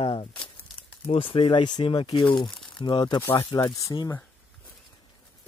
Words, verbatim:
Mostrei lá em cima que eu, na outra parte lá de cima.